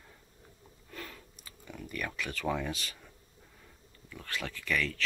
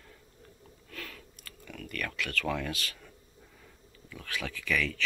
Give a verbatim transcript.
and the outlet wires. Looks like a gauge.